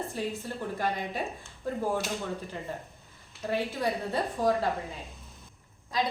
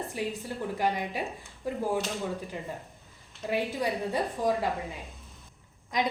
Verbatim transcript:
സ്ലീവ്സിൽ കൊടുക്കാനായിട്ട് ഒരു ബോർഡറും കൊടുത്തിട്ടുണ്ട്. റേറ്റ് വരുന്നത് ഫോർ ഡബിൾ നയൻ.